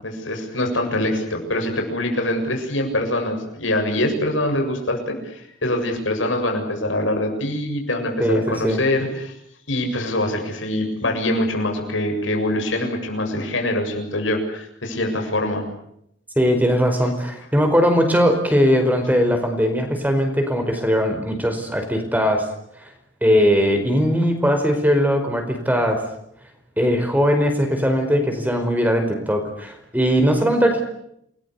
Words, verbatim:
Es, es, no es tanto el éxito, pero si te publicas entre cien personas y a diez personas les gustaste, esas diez personas van a empezar a hablar de ti, te van a empezar sí, a conocer, sí. Y pues eso va a hacer que se varíe mucho más o que, que evolucione mucho más el género, siento yo, de cierta forma. Sí, tienes razón. Yo me acuerdo mucho que durante la pandemia especialmente como que salieron muchos artistas eh, indie, por así decirlo, como artistas eh, jóvenes especialmente que se hicieron muy virales en TikTok. Y no solamente artistas